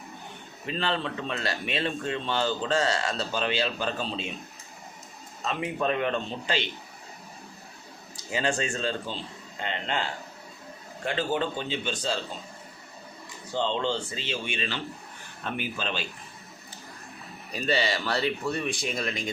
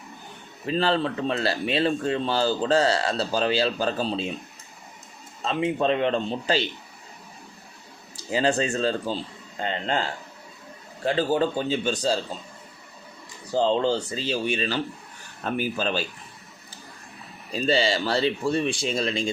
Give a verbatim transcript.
பின்னால் மட்டுமல்ல மேலும் கீழுமாக கூட அந்த பறவையால் பறக்க முடியும். ஹம்மிங் பறவையோட முட்டை என்ன சைஸில் இருக்கும் என்ன கடுகோட கொஞ்சம் பெருசாக இருக்கும். ஸோ அவ்வளோ சிறிய உயிரினம் ஹம்மிங் பறவை. இந்த மாதிரி புது விஷயங்களை நீங்கள்